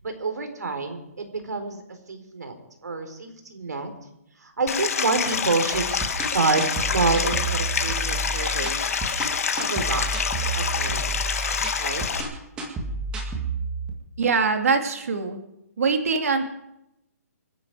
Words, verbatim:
But over time, it becomes a safe net or safety net. I think more people should start small instead of waiting until they have a lot of money, right? Yeah, that's true. Waiting